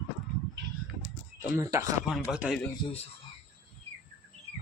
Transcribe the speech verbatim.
તમે ટાકા પણ બતાવી દો, જોઈ શકો.